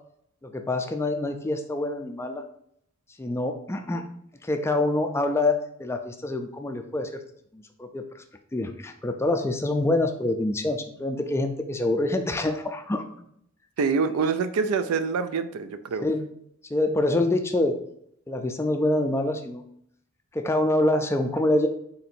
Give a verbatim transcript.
Lo que pasa es que no hay, no hay fiesta buena ni mala, sino que cada uno habla de la fiesta según cómo le fue, ¿cierto? Según su propia perspectiva. Pero todas las fiestas son buenas por definición, simplemente que hay gente que se aburre y gente que no. Sí, uno es el que se hace el ambiente, yo creo. Sí, sí, por eso el dicho de que la fiesta no es buena ni mala, sino que cada uno habla según cómo le haya